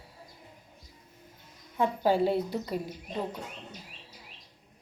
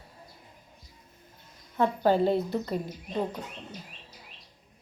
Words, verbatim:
हातपाय लईच दुखायले डोकं